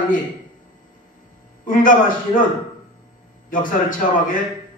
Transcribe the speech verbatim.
응답하시는 역사를 체험하게